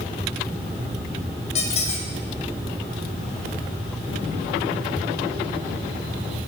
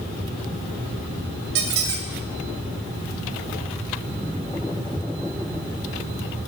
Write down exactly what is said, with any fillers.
(no speech)